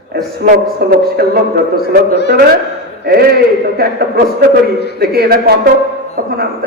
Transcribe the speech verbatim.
শ্লোক শ্লোক শ্লোক যত শ্লোক ধরতে হবে। এই তোকে একটা প্রশ্ন করি দেখি এটা কত, তখন আমরা